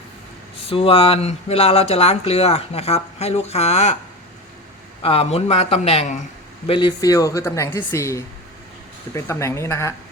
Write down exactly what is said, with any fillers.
ส่วนเวลาเราจะล้างเกลือนะครับให้ลูกค้าหมุนมาตำแหน่งเบลลี่ฟิลคือตำแหน่งที่สี่จะเป็นตำแหน่งนี้นะฮะ